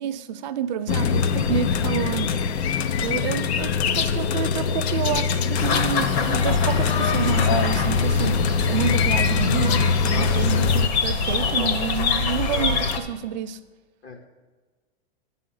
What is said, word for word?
isso, sabe? Improvisar. Meio que falando. Eu, eu, eu acho que eu interpretei, eu acho que uma das poucas pessoas na sala, assim, não sei se é muita viagem no Rio, perfeito, mas não, não vou muita discussão sobre isso. É.